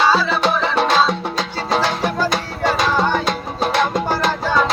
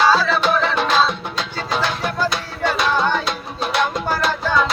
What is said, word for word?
(no speech)